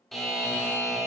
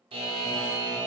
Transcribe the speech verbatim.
(no speech)